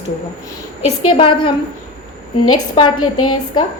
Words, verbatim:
होगा। इसके बाद हम नेक्स्ट पार्ट लेते हैं इसका।